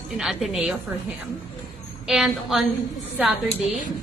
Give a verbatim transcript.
in Ateneo for him. And on Saturday,